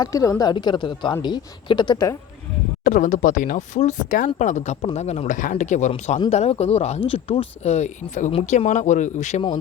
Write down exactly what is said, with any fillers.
ஃபேக்டரியை வந்து அடிக்கிறதை தாண்டி கிட்டத்தட்ட வந்து பார்த்திங்கன்னா ஃபுல் ஸ்கேன் பண்ணதுக்கப்புறம் தாங்க நம்மளோட ஹேண்டுக்கே வரும். ஸோ அந்த அளவுக்கு வந்து ஒரு அஞ்சு டூல்ஸ் முக்கியமான ஒரு விஷயமாக வந்து